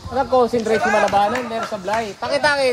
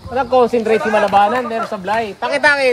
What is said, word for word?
Walang concentrate yung malabanan, meron sablay. Pakita